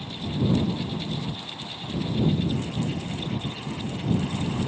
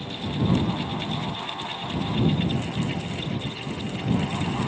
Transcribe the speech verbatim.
(no speech)